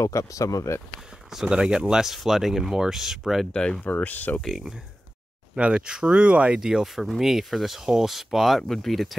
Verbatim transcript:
soak up some of it so that I get less flooding and more spread diverse soaking. Now the true ideal for me for this whole spot would be to take